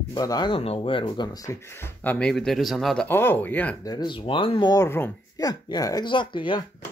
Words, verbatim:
but I don't know where we're gonna sleep. Uh, maybe there is another. Oh, yeah, there is one more room. Yeah, yeah, exactly, yeah.